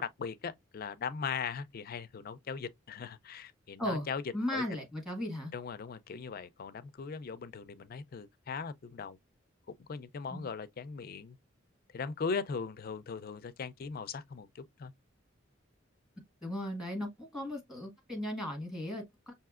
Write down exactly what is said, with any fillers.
Đặc biệt á là đám ma á thì hay thường nấu cháo vịt, thì nấu Ồ, cháo vịt đám ma với thì lại có cháo vịt hả? đúng rồi, đúng rồi, kiểu như vậy. Còn đám cưới, đám giỗ bình thường thì mình thấy thường khá là tương đồng, cũng có những cái món, Ừm. gọi là, tráng miệng. Thì đám cưới á thường thường thường thường sẽ trang trí màu sắc hơn một chút thôi. Ừm, đúng rồi, đấy, nó cũng có một sự khác biệt nho nhỏ như thế ở các